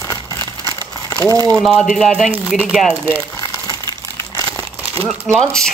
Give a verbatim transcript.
Oo, nadirlerden biri geldi. Lan